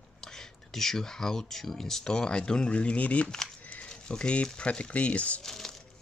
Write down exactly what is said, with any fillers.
to teach you how to install. I don't really need it. Okay, practically it's